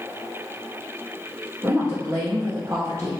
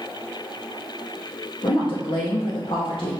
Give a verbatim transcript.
We're not to blame for the poverty